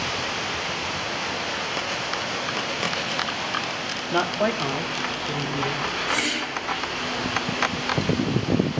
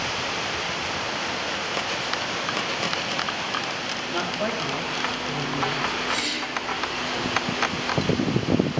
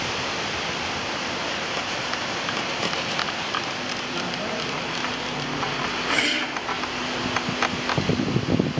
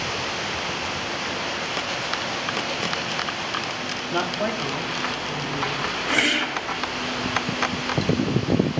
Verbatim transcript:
Not quite, huh?